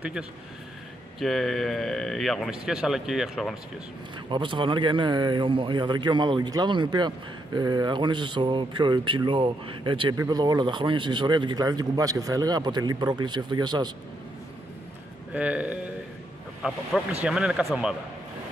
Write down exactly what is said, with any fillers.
και οι αγωνιστικές αλλά και οι εξωαγωνιστικές. Ο Πάπας Στεφανάρια είναι η ανδρική ομάδα των Κυκλάδων, η οποία ε, αγωνίζεται στο πιο υψηλό έτσι, επίπεδο όλα τα χρόνια στην ιστορία του κυκλαδίτικου μπάσκετ, θα έλεγα. Αποτελεί πρόκληση αυτό για εσάς? Ε, πρόκληση για μένα είναι κάθε ομάδα.